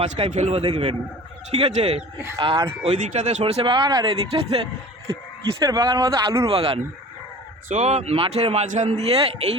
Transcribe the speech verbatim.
মাছকায় ফেলবো দেখবেন, ঠিক আছে। আর ওই দিকটাতে সরষে বাগান আর এই দিকটাতে কিসের বাগান বলতে আলুর বাগান। সো মাঠের মাঝখান দিয়ে এই